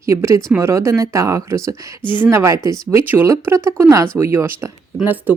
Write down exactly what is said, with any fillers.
гібрид смородини та агрусу. Зізнавайтесь, ви чули про таку назву Йошта? Наступне.